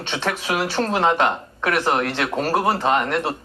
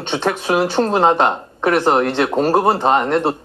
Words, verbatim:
주택수는 충분하다. 그래서 이제 공급은 더 안 해도